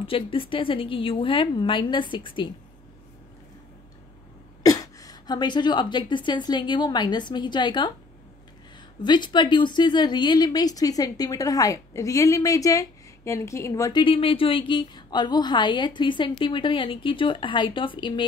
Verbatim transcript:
Object distance यानी कि u है माइनस सिक्सटीन। हमेशा जो ऑब्जेक्ट डिस्टेंस लेंगे वो माइनस में ही जाएगा। Which produces a real image three centimetre high, real image है यानी कि इन्वर्टेड इमेज होगी और वो हाई है थ्री सेंटीमीटर यानी कि जो हाइट ऑफ इमेज